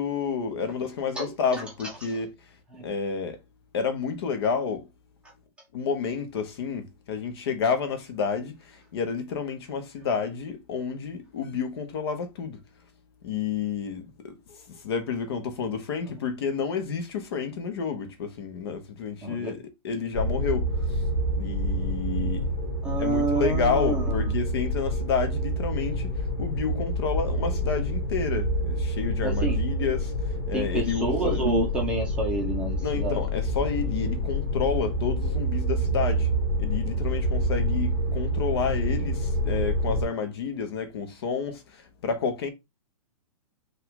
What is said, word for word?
era uma das que eu mais gostava, porque é, era muito legal o momento, assim, que a gente chegava na cidade e era literalmente uma cidade onde o Bill controlava tudo. E você deve perceber que eu não tô falando do Frank, porque não existe o Frank no jogo. Tipo assim, não, simplesmente ele já morreu. E é muito legal, porque você entra na cidade e literalmente o Bill controla uma cidade inteira, cheio de armadilhas. Tem é, pessoas usa... ou também é só ele na cidade? Não, então, é só ele, ele controla todos os zumbis da cidade. Ele literalmente consegue controlar eles é, com as armadilhas, né, com os sons, pra qualquer